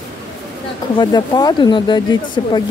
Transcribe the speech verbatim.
К водопаду надо одеть сапоги.